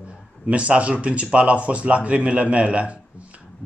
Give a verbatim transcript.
Mesajul principal au fost lacrimile mele.